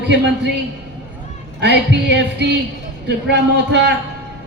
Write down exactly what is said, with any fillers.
मुख्यमंत्री I P F T Tripura Motha